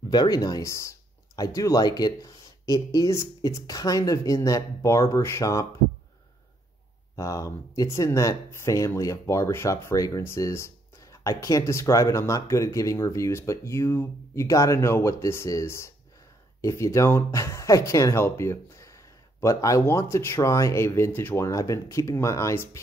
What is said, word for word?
very nice. I do like it. It is, it's kind of in that barbershop, um, it's in that family of barbershop fragrances. I can't describe it. I'm not good at giving reviews, but you, you got to know what this is. If you don't, I can't help you. But I want to try a vintage one, and I've been keeping my eyes peeled.